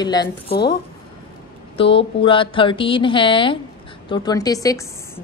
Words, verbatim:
length को, तो पूरा थर्टीन है तो ट्वेंटी सिक्स